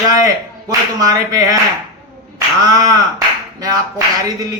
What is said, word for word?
जाए कोई तुम्हारे पे है, हाँ मैं आपको गहरी दिल्ली